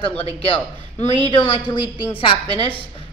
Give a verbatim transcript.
to let it go. Remember, you don't like to leave things half finished.